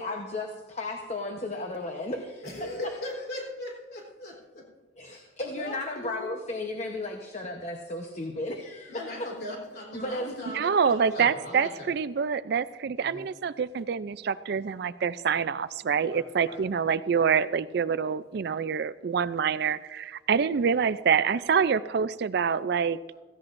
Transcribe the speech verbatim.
I've just passed on to the other Lynn. If you're not a Bravo fan, you're gonna be like, "Shut up, that's so stupid." But no, like that's that's pretty good. That's pretty good. I mean, it's no different than instructors and like their sign-offs, right? It's like, you know, like your like your little, you know, your one-liner. I didn't realize that. I saw your post about like